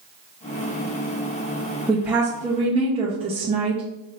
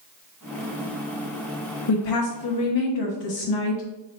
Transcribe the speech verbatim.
We pass the remainder of this night